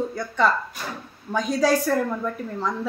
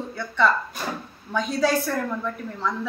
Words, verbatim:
యొక్క మహిదైశ్వర్యమును బట్టి మేము అందరం